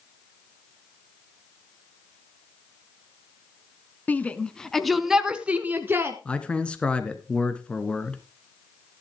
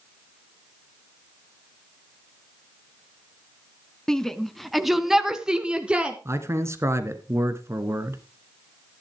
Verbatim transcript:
Leaving, and you'll never see me again! I transcribe it word for word.